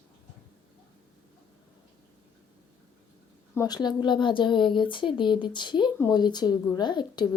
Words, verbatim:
মশলাগুলো ভাজা হয়ে গেছে, দিয়ে দিচ্ছি মরিচের গুঁড়া এক টেবিল